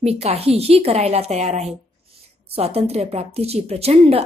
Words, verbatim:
मी काहीही करायला तयार आहे. स्वातंत्र्यप्राप्तीची प्रचंड